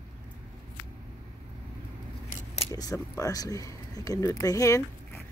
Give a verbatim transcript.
Get some parsley. I can do it by hand.